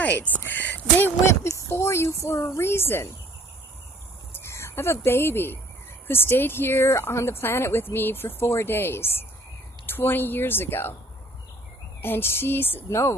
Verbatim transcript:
They went before you for a reason. I have a baby who stayed here on the planet with me for four days, twenty years ago. And she's, no,